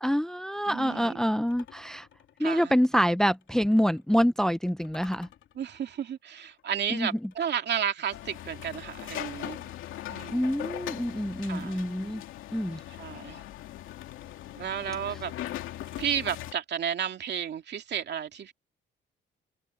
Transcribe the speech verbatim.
อา อืเออ ม ๆ ๆ คนี่่จะะ เป็นสายแบบเพลงหม่วน ม่วนจอยจริง ๆ เลยค่ะ อันนี้แบบน่ารัก ๆ คลาสสิกเหมือนกันค่ะ เพลงนี้ อืม อืค่ะ อ ๆ ๆ ๆ อืม ใช่ แล้ว แล้วแบบพี่แบบจะ จะแนะนำเพลงพิเศษอะไรที่